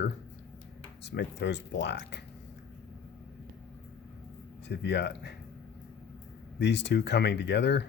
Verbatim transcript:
Let's make those black. So if you got these two coming together,